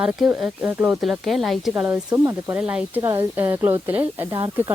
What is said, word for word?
dark ക്ലോത്തിലൊക്കെ light കളേഴ്സും അതുപോലെ light colour ക്ലോത്തിൽ dark